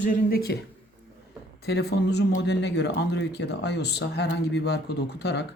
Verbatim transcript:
Üzerindeki telefonunuzun modeline göre Android ya da iOS'sa herhangi bir barkodu okutarak